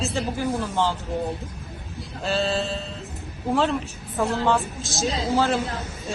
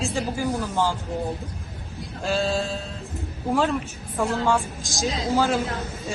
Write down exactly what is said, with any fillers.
Biz de bugün bunun mağduru olduk. Umarım salınmaz bu kişi. Umarım